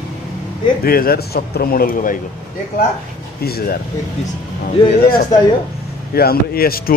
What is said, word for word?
दुई हजार सत्र मोडलको बाइक हो। एक लाख तीस हजार एकतीस यो एस दा यो यो हाम्रो एस टू